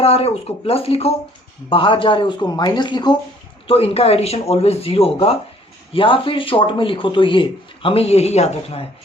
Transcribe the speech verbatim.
आ रहे उसको प्लस लिखो, बाहर जा रहे उसको माइनस लिखो, तो इनका एडिशन ऑलवेज ज़ीरो होगा। या फिर शॉर्ट में लिखो तो ये, हमें यही याद रखना है।